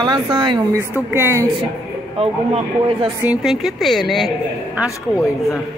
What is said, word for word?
Lasanha, um misto quente, alguma coisa assim tem que ter, né? As coisas.